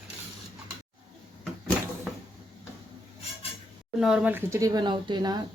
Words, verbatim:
normal खिचड़ी बनवते ना